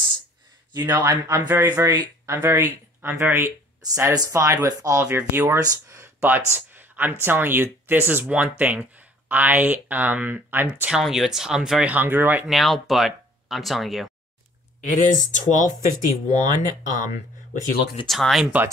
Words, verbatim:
You know, I'm I'm very very I'm very I'm very satisfied with all of your viewers, but I'm telling you, this is one thing. I um I'm telling you, it's I'm very hungry right now, but I'm telling you. It is twelve fifty-one, um, if you look at the time, but